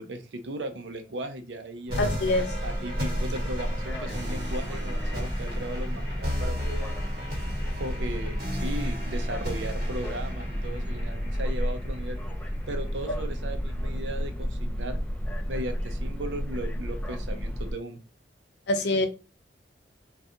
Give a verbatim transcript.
la escritura como lenguaje, ya ahí ya Así es. hay tipos de programación que son lenguajes programados que han creado los humanos para o que sí, desarrollar programas y todo eso ya se ha llevado a otro nivel, pero todo sobre esa misma idea de consignar mediante símbolos lo- los pensamientos de uno. Así es.